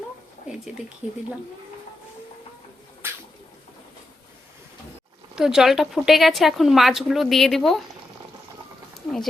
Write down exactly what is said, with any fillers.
এই যে দেখিয়ে দিলাম। তো জলটা ফুটে গেছে, এখন মাছগুলো দিয়ে দিব। এই যে